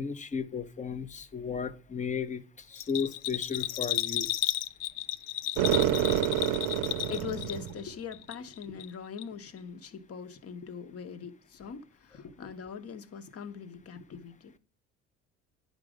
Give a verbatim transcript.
she performs, what made it so special for you? It was just the sheer passion and raw emotion she poured into every song. Uh, the audience was completely captivated.